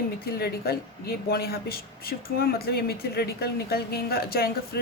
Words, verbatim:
Mithil radical, ये bond यहाँ पे शिफ्ट हुआ, मतलब ये मिथिल रेडिकल निकल जाएगा, फ्री